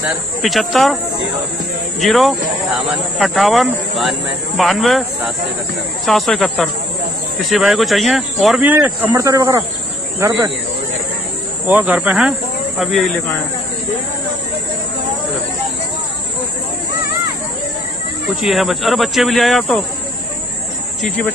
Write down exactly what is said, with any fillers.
पिछहत्तर जीरो अट्ठावन बानवे सात सौ इकहत्तर। किसी भाई को चाहिए और भी है अमृतसर वगैरह घर पे और घर पे हैं अभी यही लेकर आए हैं। कुछ ये है बच्चे, अरे बच्चे भी ले आए आप तो चीची बच्चे।